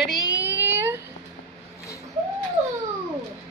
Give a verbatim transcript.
Ready?